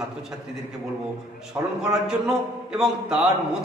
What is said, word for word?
ছাত্রছাত্রীদেরকে বলবো স্মরণ করার জন্য এবং তার মধ্যে